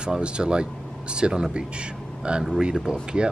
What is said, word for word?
If I was to like sit on a beach and read a book, yeah,